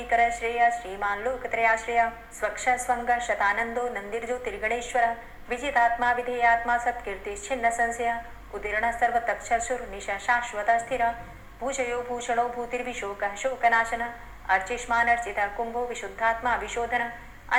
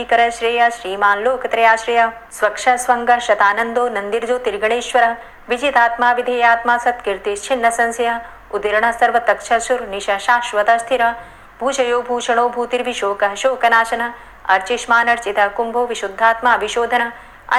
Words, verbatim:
करश्रेय श्रीमान लोकत्रयाश्रय स्वक्ष स्वंग शतानंदो नंदिर्ज्योतिर्गणेश्वर विजितात्मा विधेयात्मा सत्कीर्ति छिन्न संशय उदीर्ण सर्व तक्षशुर निशा शाश्वत स्थिर भूषयो भूषणो भूतिर्विशोक शोकनाशन अर्चिष्मान अर्चिता कुंभो विशुद्धात्मा विशोधन